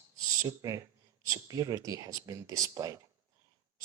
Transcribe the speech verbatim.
super superiority has been displayed.